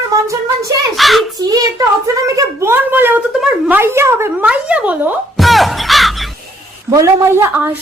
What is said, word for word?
মান সম্মান শেষ। ছি, একটা অচেনা মেয়েকে বোন বলে, ও তো তোমার মাইয়া হবে। মাইয়া বলো, বলো মাইয়া আস